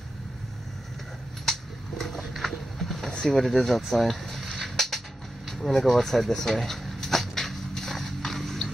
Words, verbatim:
Let's see what it is outside. I'm gonna go outside this way.